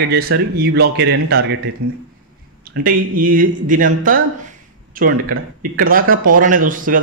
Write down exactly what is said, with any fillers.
చేస్తారు, ఈ బ్లాక్ ఏరియాని టార్గెట్ అవుతుంది. అంటే ఈ దీని అంతా చూడండి, ఇక్కడ ఇక్కడ దాకా పవర్ అనేది వస్తుంది కదా.